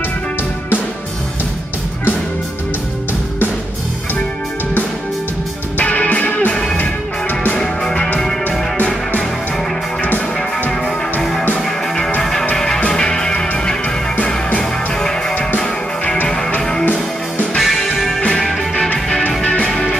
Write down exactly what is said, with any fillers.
(no speech)